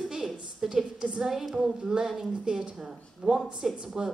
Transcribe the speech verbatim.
is that if disabled learning theatre wants its work